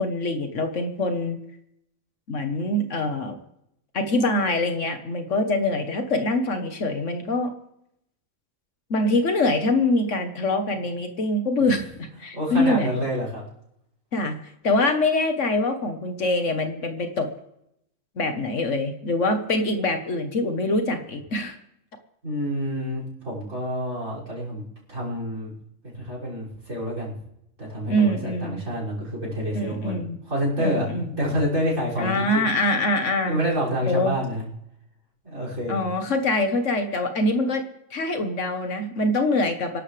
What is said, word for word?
คนลีดเราเป็นคนเหมือนเอ่ออธิบายอะไรเงี้ยมันก็จะเหนื่อยแต่ถ้าเกิดนั่งฟังเฉยๆมันก็บางทีก็เหนื่อยถ้ามีการทะเลาะกันในมีตติ้งก็เบื่อโอ้ขนาดนั้นเลยเหรอครับค่ะแต่ว่าไม่แน่ใจว่าของคุณเจเนี่ยมันเป็นไปตกแบบไหนเอ่ยหรือว่าเป็นอีกแบบอื่นที่อุ่นไม่รู้จักอีกอืมผมก็ตอนนี้ผมทำเป็นนะครับเป็นเซลล์แล้วกันแต่ทำให้กับบริษัทต่างชาตินะก็คือเป็นเทเลเซลล์บน call center อ่ะแต่ call center ที่ขายของจริงอ่าอ่าอ่าๆไม่ได้หลอกทางชาวบ้านนะโอเคอ๋อเข้าใจเข้าใจแต่ว่าอันนี้มันก็ถ้าให้อุ่นเดานะมันต้องเหนื่อยกับแบบ